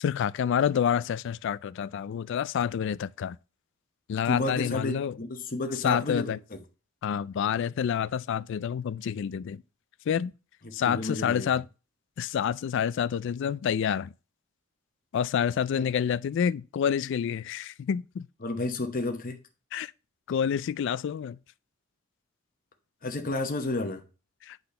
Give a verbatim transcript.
फिर खा के हमारा दोबारा सेशन स्टार्ट होता था, वो होता था सात बजे तक का, सुबह लगातार के ही मान साढ़े लो मतलब सुबह के सात सात बजे बजे तक। तक। हाँ, बारह ऐसे लगातार सात बजे तक हम पबजी खेलते थे। फिर इसमें सात भी से मजा साढ़े आएगा। सात सात से साढ़े सात होते थे हम तैयार, और साढ़े सात बजे निकल जाते थे कॉलेज के लिए। और भाई सोते कब थे? कॉलेज की क्लासों में। अच्छा, क्लास में सो जाना।